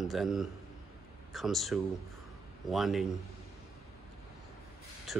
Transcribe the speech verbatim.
And then comes to wanting to